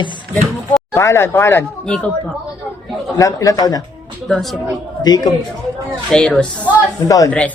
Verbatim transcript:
Dali mo po. Pangalan, pangalan? Jacob po. Ilan, ilan taon na? twelve po. Jacob. Cyrus. Ilan taon?